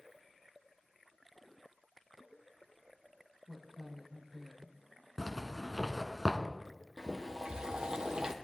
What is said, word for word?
What time is it?